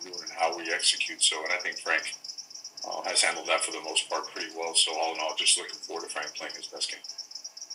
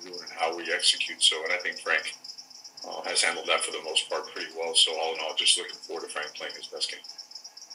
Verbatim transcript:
doing and how we execute. So, and I think Frank uh, has handled that for the most part pretty well. So all in all, just looking forward to Frank playing his best game.